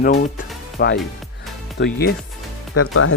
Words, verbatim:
Note five. तो ये करता है